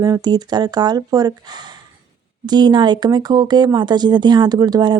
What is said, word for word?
ਬਤੀਤ ਕਰ ਅਕਾਲ ਪੁਰਖ ਜੀ ਨਾਲ ਇੱਕਮਿਕ ਹੋ ਕੇ ਮਾਤਾ ਜੀ ਦਾ ਦੇਹਾਂਤ ਗੁਰਦੁਆਰਾ